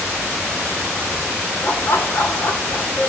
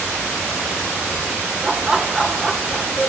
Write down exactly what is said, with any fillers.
(no speech)